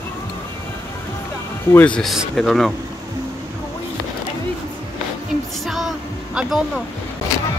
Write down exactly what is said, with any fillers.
Who is this? I don't know. I don't know.